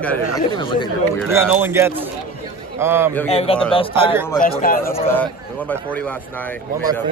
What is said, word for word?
I can't even look at your weird. We got Nolan Getz. Um, and we got the best cat, best cat in the world. We won by forty last night.